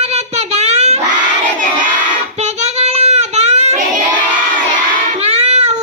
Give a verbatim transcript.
ಭಾರತದ ಭಾರತದ ಪ್ರಜೆಗಳಾದ ಪ್ರಜೆಗಳಾದ ನಾವು